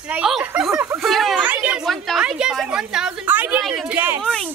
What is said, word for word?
Oh! I get one thousand. I guess one thousand. I didn't guess.